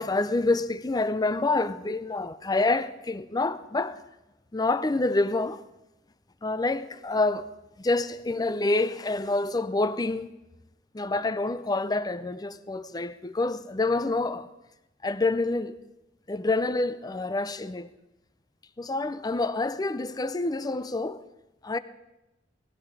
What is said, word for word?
As we were speaking, I remember I've been uh, kayaking, not but not in the river, uh, like uh, just in a lake and also boating. No, but I don't call that adventure sports, right? Because there was no adrenaline, adrenaline uh, rush in it. So I'm, I'm, as we are discussing this also, I